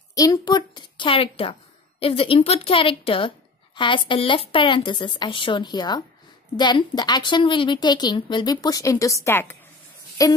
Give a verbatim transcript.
input character. If the input character has a left parenthesis as shown here, then the action we'll be taking will be push into stack. In